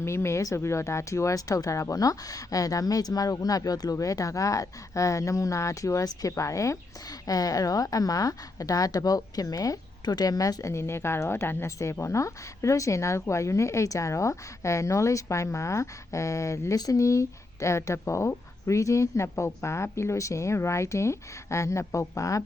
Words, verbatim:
မေးမယ်ဆိုပြီးတော့ဒါ T O S ထုတ်ထားတာပေါ့နော်အဲဒါမဲ့ကျမတို့ခုနပြောသလိုပဲဒါကအဲနမူနာ T O S ဖြစ်ပါတယ်အဲအဲ့တော့အမှဒါတပုတ်ဖြစ်မယ်total mass အနေနဲ့ကတော့ဒါtwentyပေါ့နော်ပြီးလို့ရှိရင်နောက်တစ်ခုက unit eight ကျတော့အဲ knowledge ပိုင်းမှာအဲ listening တပုတ်reading နှစ်ပုတ်ပါပြီးလို့ရှိရင် writing အဲနှစ်ပုတ်ပါ